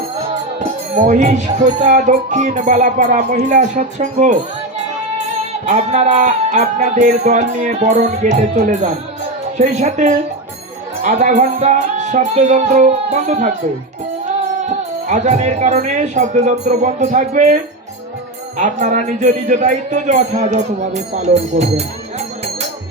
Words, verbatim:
মহিষখোতা দক্ষিণ বালাপাড়া মহিলা সৎসঙ্গ, আপনারা আপনাদের দল নিয়ে বরণ গেটে চলে যান। সেই সাথে আধা ঘন্টা শব্দযন্ত্র বন্ধ থাকবে। আজানের কারণে শব্দযন্ত্র বন্ধ থাকবে। আপনারা নিজ নিজ দায়িত্ব যথাযথভাবে পালন করবেন।